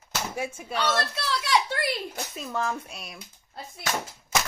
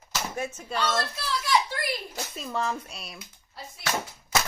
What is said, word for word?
I'm good to go. Oh, let's go. I got three. Let's see Mom's aim. Let's see.